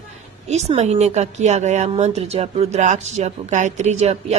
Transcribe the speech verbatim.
इस महीने का किया गया मंत्र जप, रुद्राक्ष जप, गायत्री जप या